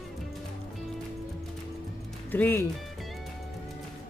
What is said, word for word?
three,